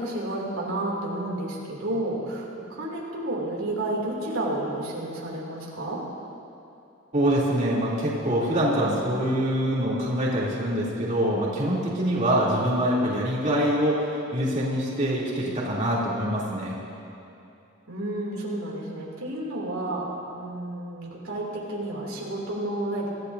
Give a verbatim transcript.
話があるかなと思うんですけど、お金とやりがいどちらを優先されますか？そうですね、まあ、結構普段からそういうのを考えたりするんですけど、まあ、基本的には自分はやっぱやりがいを優先にして生きてきたかなと思いますね。うーん、そうなんですね。っていうのは、うーん、具体的には仕事の上で